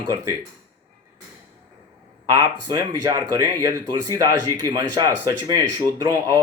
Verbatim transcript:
करते। आप स्वयं विचार करें, यदि तुलसीदास जी की मंशा सच में शूद्रों और